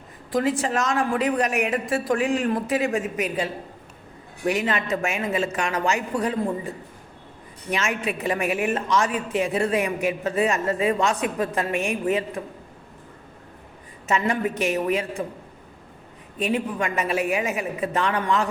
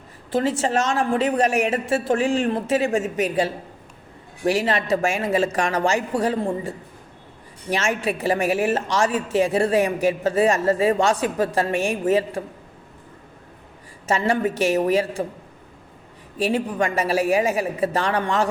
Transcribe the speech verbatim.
துணிச்சலான முடிவுகளை எடுத்து தொழிலில் முத்திரை பதிப்பீர்கள். வெளிநாட்டு பயணங்களுக்கான வாய்ப்புகளும் உண்டு. ஞாயிற்றுக்கிழமைகளில் ஆதித்ய ஹிருதயம் கேட்பது அல்லது வாசிப்பு தன்மையை உயர்த்தும், தன்னம்பிக்கையை உயர்த்தும். இனிப்பு பண்டங்களை ஏழைகளுக்கு தானமாக